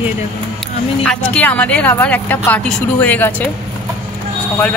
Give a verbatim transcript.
আজকে আমাদের আবার একটা পার্টি শুরু হয়ে গেছে সকাল